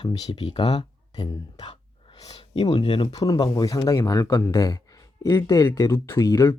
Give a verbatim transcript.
삼십이가 된다. 이 문제는 푸는 방법이 상당히 많을 건데 일 대 일 대 루트 이를